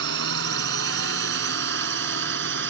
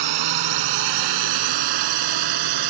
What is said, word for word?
(no speech)